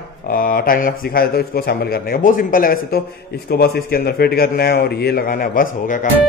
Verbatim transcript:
Time lapse दिखाया तो इसको असेंबल करने का बहुत सिंपल है वैसे तो। इसको बस इसके अंदर फिट करना है और ये लगाना है, बस होगा काम।